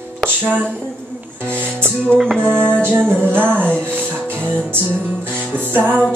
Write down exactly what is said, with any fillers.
Trying to imagine a life I can't do without